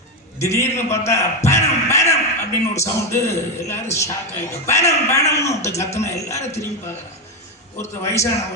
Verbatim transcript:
திடீர்னு பார்த்தா பேனம் பேனம் அப்படின்னு ஒரு சவுண்டு. எல்லாரும் ஷாக் ஆகிட்டோம். பேனம் பேனம்னு ஒருத்தர் கத்தனை. எல்லாரும் திரும்பி பார்க்குறான். ஒருத்தர் வயசான